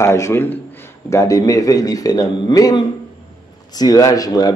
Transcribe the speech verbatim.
pas jouer, garder merveille il fait dans même tirage moi